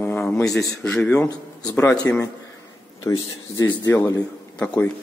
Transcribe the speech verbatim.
Мы здесь живем с братьями, то есть здесь сделали такой